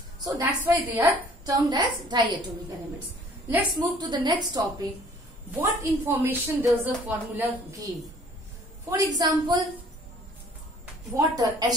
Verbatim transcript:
So that's why they are termed as diatomic elements. Let's move to the next topic. What information does a formula give? For example, water,